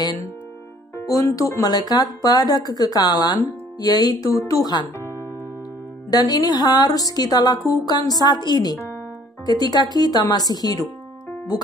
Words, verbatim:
untuk melekat pada kekekalan, yaitu Tuhan. Dan ini harus kita lakukan saat ini, ketika kita masih hidup.